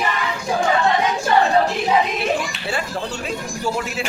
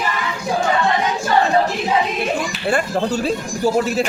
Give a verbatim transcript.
এটা যখন তুলবি একটু ওপর দিকে